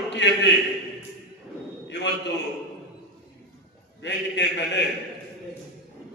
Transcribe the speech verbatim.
ಪಟ್ಟಿಯಲ್ಲಿ ಇವತ್ತು ವೇದಿಕೆ ಮೇಲೆ